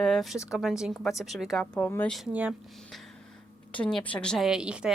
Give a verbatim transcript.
wszystko będzie, inkubacja przebiegała pomyślnie, czy nie przegrzeje ich.